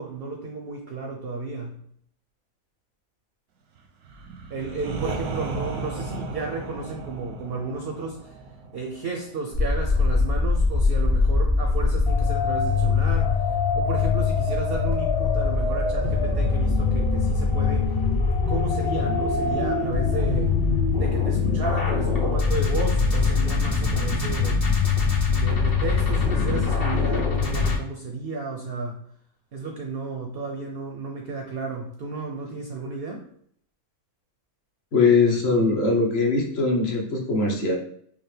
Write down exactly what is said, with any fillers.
no lo tengo muy claro todavía. Él, él por ejemplo, no, no sé si ya reconocen como, como algunos otros eh, gestos que hagas con las manos, o si a lo mejor a fuerzas tiene que ser a través del celular, o por ejemplo si quisieras darle un input a lo mejor a ChatGPT, que he visto que, que sí se puede, ¿cómo sería? ¿No? ¿Sería a través de, de que te escuchara a través de un comando de voz, o sería más a través de, de, de texto? Si quisieras escribir, ¿cómo sería? O sea, es lo que no, todavía no, no me queda claro. ¿Tú no, no tienes alguna idea? Pues a, a lo que he visto en ciertos comerciales